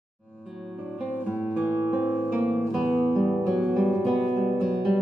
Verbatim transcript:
(no speech)